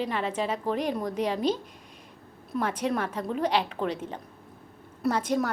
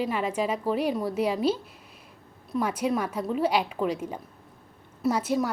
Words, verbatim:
নাড়াচাড়া করে এর মধ্যে আমি মাছের মাথাগুলো অ্যাড করে দিলাম। মাছের